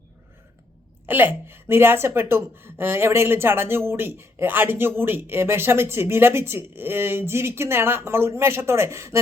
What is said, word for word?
അല്ലേ? നിരാശപ്പെട്ടും എവിടെയെങ്കിലും ചടഞ്ഞുകൂടി അടിഞ്ഞുകൂടി വിഷമിച്ച് വിലപിച്ച് ജീവിക്കുന്നതാണ് നമ്മൾ ഉന്മേഷത്തോടെ